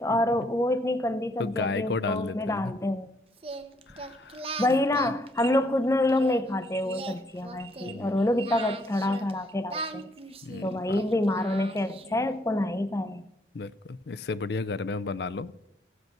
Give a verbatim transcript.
और वो इतनी गंदी तो सब्जियां भी गाय को उसको डाल उसमें देते हैं। डालते हैं। वही ना, हम लोग खुद में लोग नहीं खाते वो सब्जियां ऐसी, और वो लोग इतना सड़ा सड़ा के डालते हैं। तो हम्म। भाई बीमार होने से अच्छा है उसको ना ही खाए। बिल्कुल, इससे बढ़िया घर में बना लो।